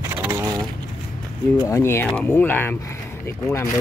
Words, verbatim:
Còn như ở nhà mà muốn làm thì cũng làm được.